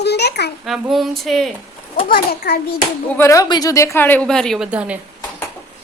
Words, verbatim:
બૂમ દેખાડ. હા બૂમ છે. ઉભો દેખાડ બીજું. ઉભો રહો બીજું દેખાડે. ઉભા રહ્યો બધાને.